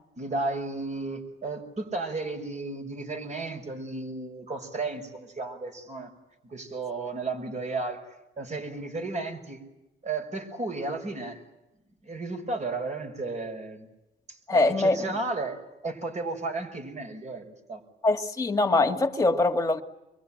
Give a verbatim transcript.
gli dai eh, tutta una serie di, di riferimenti o di constraints, come si chiama adesso, no? In questo, nell'ambito A I, una serie di riferimenti, eh, per cui alla fine il risultato era veramente eh, eccezionale e potevo fare anche di meglio, eh, in realtà. Eh sì, no, ma infatti io però quello che